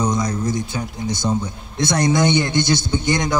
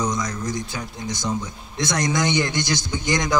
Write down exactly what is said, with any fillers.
like really turned into something, but this ain't nothing yet. This just the beginning though.